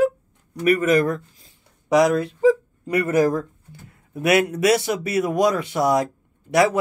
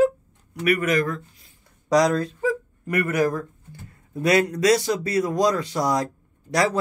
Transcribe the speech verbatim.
boop, move it over. Batteries, whoop, move it over. And then this will be the water side. That way